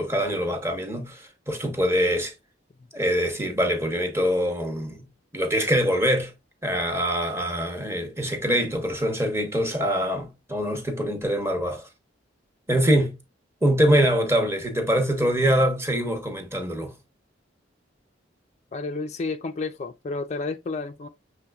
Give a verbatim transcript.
cada año lo van cambiando, pues tú puedes eh, decir, vale, pues yo necesito, mm, lo tienes que devolver a, a- a ese crédito, pero suelen ser créditos a, a unos tipos de interés más bajos. En fin, un tema inagotable. Si te parece otro día, seguimos comentándolo. Vale, Luis, sí, es complejo, pero te agradezco la información.